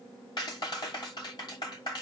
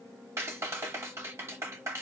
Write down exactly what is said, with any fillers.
(no speech)